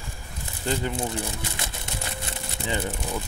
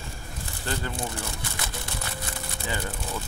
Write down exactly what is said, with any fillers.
Szczerze mówiąc, nie wiem, od